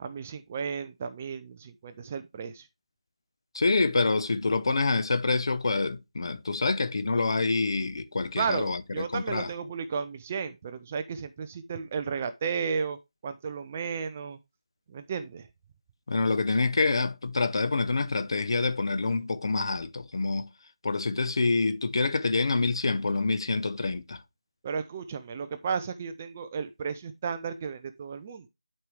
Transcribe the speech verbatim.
a mil cincuenta, mil cincuenta, ese es el precio. Sí, pero si tú lo pones a ese precio, tú sabes que aquí no lo hay, cualquiera claro, lo va a querer yo también comprar. Lo tengo publicado en mil cien, pero tú sabes que siempre existe el, el regateo, cuánto es lo menos, ¿me entiendes? Bueno, lo que tienes es que tratar de ponerte una estrategia de ponerlo un poco más alto, como por decirte, si tú quieres que te lleguen a mil cien, ponlo en mil ciento treinta. Pero escúchame, lo que pasa es que yo tengo el precio estándar que vende todo el mundo.